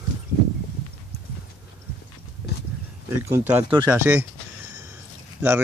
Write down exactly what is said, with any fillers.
El contrato se hace